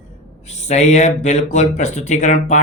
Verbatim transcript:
सही है, बिल्कुल प्रस्तुतिकरण पाठ